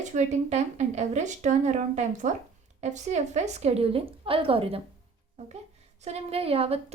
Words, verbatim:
waiting time and average turnaround time for F C F S scheduling algorithm. Okay, so ನಿಮಗೆ ಯಾವತ್ತು